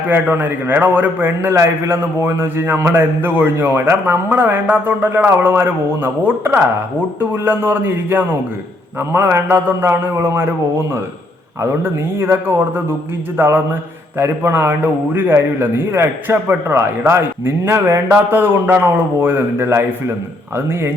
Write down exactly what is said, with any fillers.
Happy ആയിട്ടോണ്ടിരിക്കണം. എടാ ഒരു പെണ്ണ് ലൈഫിലൊന്ന് പോയെന്ന് വെച്ച് കഴിഞ്ഞാൽ നമ്മുടെ എന്ത് കൊഴിഞ്ഞു പോകാം. എടാ നമ്മളെ വേണ്ടാത്തോണ്ടല്ലേടാ അവളുമാര് പോകുന്ന. കൂട്ടറാ കൂട്ടുപുല്ലെന്ന് പറഞ്ഞ് ഇരിക്കാൻ നോക്ക്. നമ്മളെ വേണ്ടാത്തോണ്ടാണ് ഇവളുമാര് പോകുന്നത്. അതുകൊണ്ട് നീ ഇതൊക്കെ ഓർത്ത് ദുഃഖിച്ച് തളർന്ന് തരിപ്പണാവേണ്ട ഒരു കാര്യമില്ല. നീ രക്ഷപ്പെട്ടടാ. എടാ നിന്നെ വേണ്ടാത്തത് കൊണ്ടാണ് അവള് പോയത് നിന്റെ ലൈഫിലെന്ന്. അത് നീ